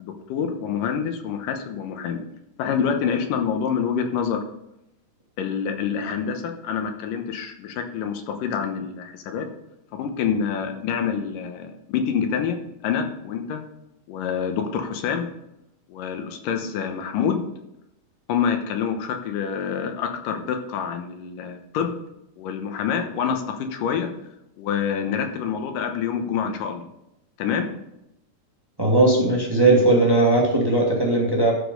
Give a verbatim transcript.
دكتور ومهندس ومحاسب ومحامي. فاحنا دلوقتي ناقشنا الموضوع من وجهه نظر الهندسه، انا ما اتكلمتش بشكل مستفيض عن الحسابات، فممكن نعمل ميتنج ثانيه انا وانت ودكتور حسام والاستاذ محمود، هم يتكلموا بشكل اكتر دقه عن الطب والمحاماه وانا استفيض شويه، ونرتب الموضوع ده قبل يوم الجمعه ان شاء الله. تمام؟ خلاص ماشي زي الفل. انا هدخل دلوقتي اكلم كده